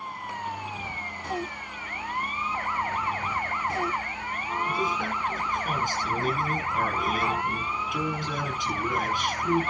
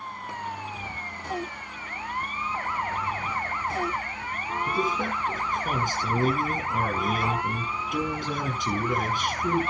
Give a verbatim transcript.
Desgaste constante, ele alinha com toda a altura,